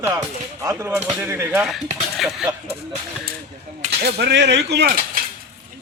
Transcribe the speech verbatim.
ಆತರ ಬಂದ್ಬಿಟ್ಟಿರಿ ಈಗ. ಏ ಬರ್ರಿ ರವಿಕುಮಾರ್.